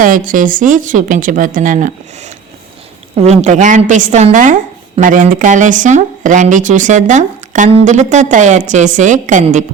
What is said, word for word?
తయారు చేసి చూపించబోతున్నాను. వింతగా అనిపిస్తుందా? మరెందుకు ఆలస్యం, రండి చూసేద్దాం. కందులతో తయారు చేసే కంది